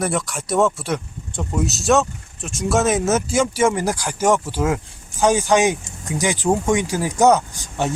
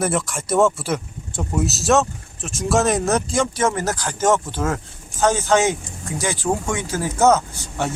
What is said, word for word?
요 갈대와 부들, 저 보이시죠? 저 중간에 있는 띄엄띄엄 있는 갈대와 부들 사이사이 굉장히 좋은 포인트니까